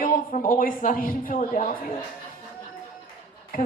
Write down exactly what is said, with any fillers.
from Always Sunny in Philadelphia.